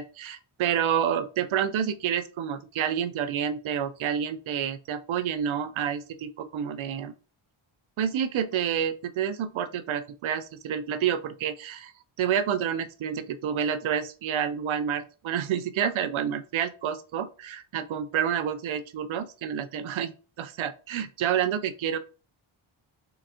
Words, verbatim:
Pero de pronto si quieres como que alguien te oriente o que alguien te, te apoye, ¿no? A este tipo como de, pues sí, que te, que te dé soporte para que puedas hacer el platillo, porque te voy a contar una experiencia que tuve. La otra vez fui al Walmart, bueno, ni siquiera fui al Walmart, fui al Costco a comprar una bolsa de churros que no la tengo, ay, o sea, yo hablando que quiero